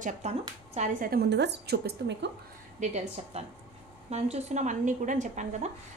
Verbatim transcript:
చెప్తాను. సారీస్ అయితే ముందుగా చూపిస్తూ మీకు డీటెయిల్స్ చెప్తాను. మనం చూస్తున్నాం అన్నీ కూడా అని చెప్పాను కదా,